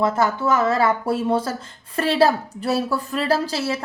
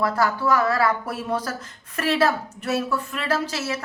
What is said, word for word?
हुआ था। तो अगर आपको इमोशन फ्रीडम, जो इनको फ्रीडम चाहिए था